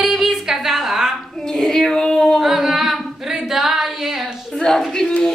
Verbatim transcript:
Реві, сказала, а? Не реву. Ага, ридаєш. Заткнись.